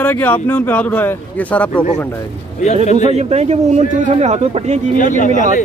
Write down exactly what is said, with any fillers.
कि आपने उन पे हाथ उठाया, ये सारा प्रोपेगेंडा है। दूसरा ये बताएं कि वो उन्होंने हमें हाथों में पट्टियां की हुई है,